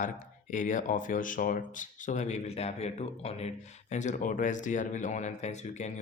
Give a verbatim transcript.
area of your shots. So we will tap here to on it. Once your auto S D R will on, and friends you can